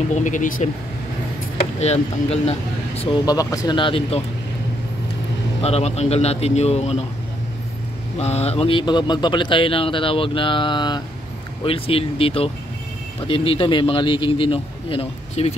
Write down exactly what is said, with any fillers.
buong mechanism. Ayan, tanggal na. So babaklasin na natin to para matanggal natin yung ano, mag magpapalit tayo ng tatawag na oil seal dito. Pati yun dito may mga leaking din, no. Ayan, oh.